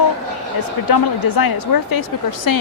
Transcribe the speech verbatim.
It's predominantly designed. It's where Facebook are saying